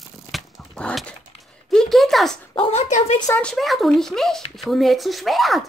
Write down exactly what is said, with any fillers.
Oh Gott. Wie geht das? Warum hat der Wichser ein Schwert und ich nicht? Ich hole mir jetzt ein Schwert.